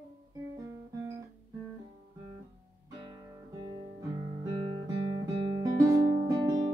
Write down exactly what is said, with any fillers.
(no speech)